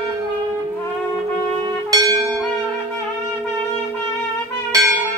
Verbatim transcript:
(no speech)